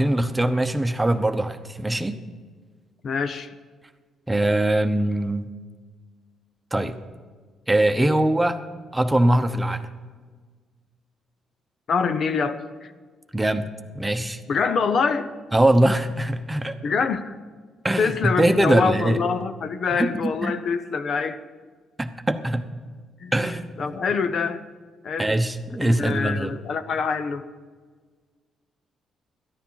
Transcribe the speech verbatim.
الاختيار ماشي، مش حابب برضو عادي، ماشي. ماشي. أم... طيب، آه، ايه هو اطول نهر في العالم؟ نهر النيل يا ابني. جامد، ماشي. بجد والله. اه والله. بجد. تسلم يا بتهبد ولا شواب، ايه؟ والله حبيب قلبي، والله تسلم يا عيني. طب حلو ده. حلو. ماشي، اسال بقى. آه، انا حاجه حلو.